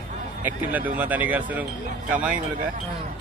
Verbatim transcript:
Aktif lah di rumah tadi kan seru. Kamai boleh kan?